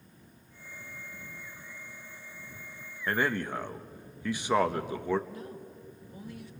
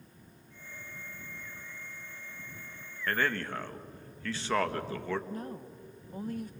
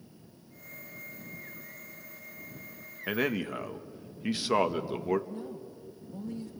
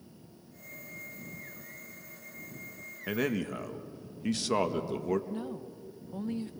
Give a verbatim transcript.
And anyhow, he saw that the horse... No, only if